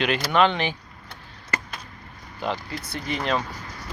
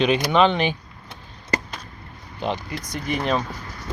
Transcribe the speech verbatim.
Оригінальний. Так, під сидінням